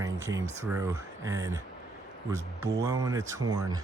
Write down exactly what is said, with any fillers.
Came through and was blowing its horn